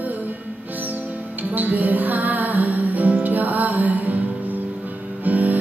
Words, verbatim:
from behind your eyes.